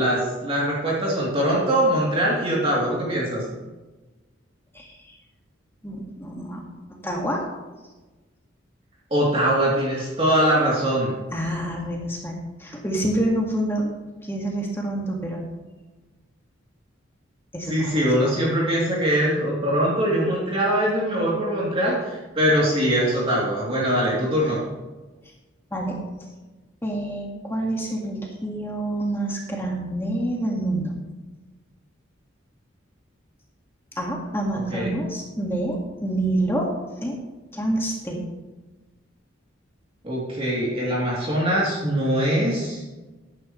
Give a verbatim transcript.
Las, las respuestas son Toronto, Montreal y Ottawa. ¿Tú qué piensas? ¿Ottawa? Ottawa, tienes toda la razón. Ah, menos mal. Porque siempre me confundo, pienso que es Toronto, pero es Sí, sí, Ottawa. uno siempre piensa que es o Toronto. Yo Montreal a veces me voy por Montreal, pero sí, es Ottawa. Bueno, dale, tu turno. Vale. Eh, ¿cuál es el río más grande del mundo? A. Amazonas. Ok. B. Nilo. C. Yangtze. Ok, el Amazonas no es.